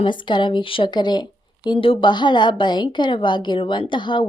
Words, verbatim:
ನಮಸ್ಕಾರ ವೀಕ್ಷಕರೇ, ಇಂದು ಬಹಳ ಭಯಂಕರವಾಗಿರುವಂತಹ